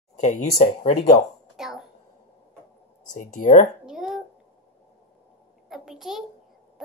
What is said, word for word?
Okay, you say. Ready, go. Go. Say deer. Deer. A